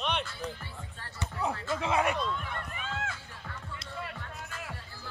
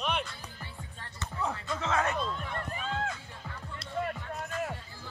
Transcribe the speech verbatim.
Nice. Oh, look at it.